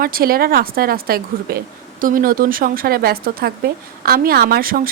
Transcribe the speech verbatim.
আমার ছেলেরা রাস্তায় রাস্তায় ঘুরবে, তুমি নতুন সংসারে ব্যস্ত থাকবে, আমি আমার সংসার